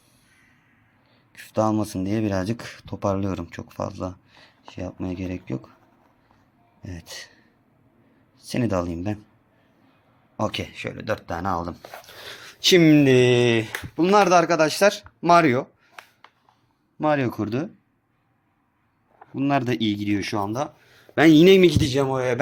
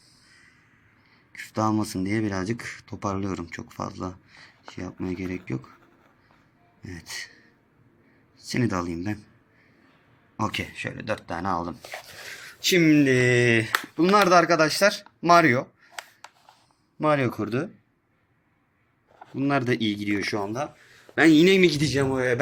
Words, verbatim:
Küste almasın diye birazcık toparlıyorum. Çok fazla şey yapmaya gerek yok. Evet. Seni de alayım ben. Okey. Şöyle dört tane aldım. Şimdi bunlar da arkadaşlar Mario. Mario kurdu. Bunlar da iyi gidiyor şu anda. Ben yine mi gideceğim oraya?